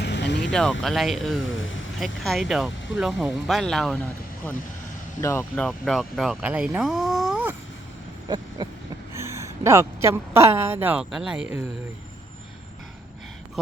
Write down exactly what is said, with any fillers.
อันนี้ดอกอะไรเอ่ยคล้ายๆดอกพุละหงบ้านเราเนาะทุกคนดอกดอกดอกดอกอะไรเนาะ ดอกจำปาดอกอะไรเอ่ย